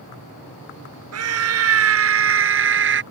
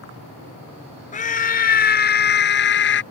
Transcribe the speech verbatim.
(no speech)